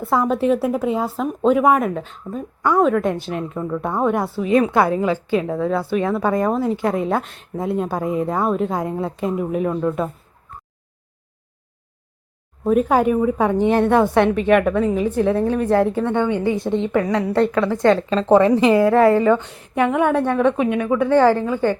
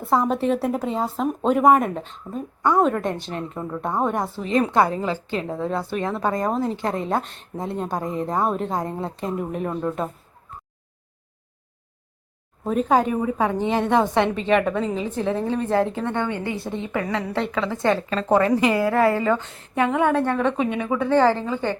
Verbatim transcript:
സാമ്പത്തികത്തിൻ്റെ പ്രയാസം ഒരുപാടുണ്ട്. അപ്പം ആ ഒരു ടെൻഷൻ എനിക്കുണ്ട് കേട്ടോ. ആ ഒരു അസൂയയും കാര്യങ്ങളൊക്കെ ഉണ്ട്. അതൊരു അസൂയ എന്ന് പറയാമോ എന്ന് എനിക്കറിയില്ല, എന്നാലും ഞാൻ പറയരുത്, ആ ഒരു കാര്യങ്ങളൊക്കെ എൻ്റെ ഉള്ളിലുണ്ട് കേട്ടോ. ഒരു കാര്യം കൂടി പറഞ്ഞ് ഞാനിത് അവസാനിപ്പിക്കാം കേട്ടോ. അപ്പോൾ നിങ്ങൾ ചിലരെങ്കിലും വിചാരിക്കുന്നുണ്ടാവും, എൻ്റെ ഈശ്വര ഈ പെണ്ണ് എന്തായി കിടന്ന് ചിലക്കണം, കുറേ നേരമായല്ലോ. ഞങ്ങളാണ് ഞങ്ങളുടെ കുഞ്ഞിനെക്കുട്ടൻ്റെ കാര്യങ്ങൾ കേൾക്കാൻ